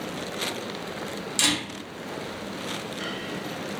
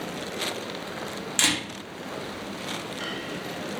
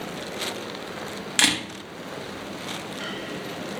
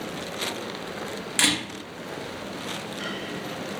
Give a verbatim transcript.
(no speech)